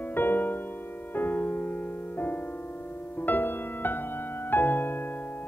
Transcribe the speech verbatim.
(no speech)